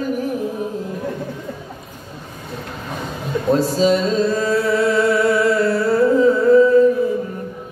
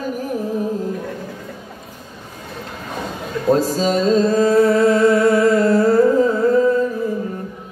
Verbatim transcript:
وسلم